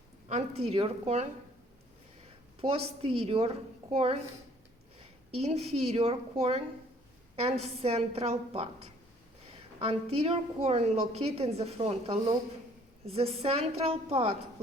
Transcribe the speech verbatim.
anterior corn, posterior corn, inferior corn, and central part. Anterior corn located in the frontal lobe, the central part